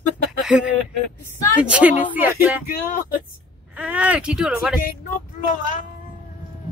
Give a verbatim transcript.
Jenis siap lah. Oh, tidur lah. She get no blow.